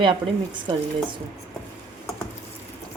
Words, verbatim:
હવે આપણે મિક્સ કરી લઈશું.